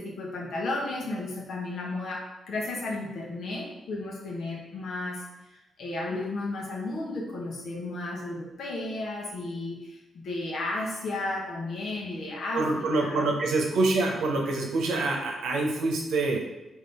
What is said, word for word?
tipo de pantalones, me gusta también la moda. Gracias al internet pudimos tener más, eh, abrirnos más al mundo y conocer más europeas y de Asia también y de Por, por lo, por África. lo que se escucha, por lo que se escucha, a- a- ahí fuiste